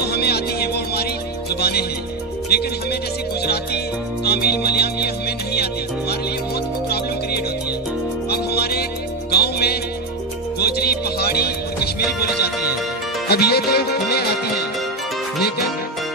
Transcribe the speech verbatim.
हमें आती हैं वो हमारी ज़ुबानें हैं, लेकिन हमें जैसे गुजराती, तमिल, मलयालम ये हमें नहीं आती, हमारे लिए बहुत प्रॉब्लम क्रिएट होती है। अब हमारे गांव में गोजरी, पहाड़ी और कश्मीरी बोली जाती है। अब ये तो हमें आती है, लेकिन